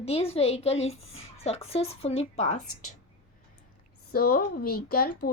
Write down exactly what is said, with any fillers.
this vehicle is successfully passed, so we can put